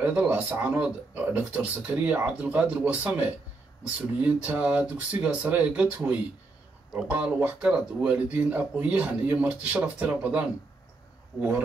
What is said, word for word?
Eedala saanood Doctor Zakariya Cabdulqaadir Wasame mas'uuliyiinta dugsiga sare ee Gatway uqaal wax karad waalidiin aqoonyahan iyo marti sharaf tira badan